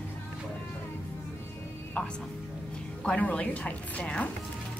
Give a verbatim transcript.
Awesome. Go ahead and roll your tights down.